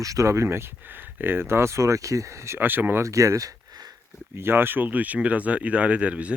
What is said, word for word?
oluşturabilmek. Daha sonraki aşamalar gelir. Yağış olduğu için biraz da idare eder bizi.